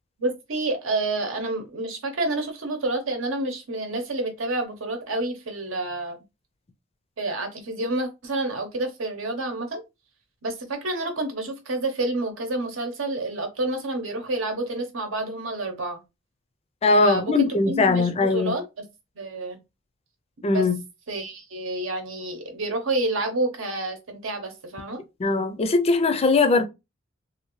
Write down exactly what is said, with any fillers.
بصي، آه انا مش فاكره ان انا شفت بطولات، لان انا مش من الناس اللي بتتابع بطولات قوي في, ال- في على التلفزيون مثلا او كده في الرياضه عامه. بس فاكره ان انا كنت بشوف كذا فيلم وكذا مسلسل الابطال مثلا بيروحوا يلعبوا تنس مع بعض هما الاربعه. اه فممكن ممكن تكون مش فعلا، ايوه. بطولات بس. امم. بس يعني بيروحوا يلعبوا كاستمتاع بس، فاهمه. اه يا ستي احنا نخليها برضه.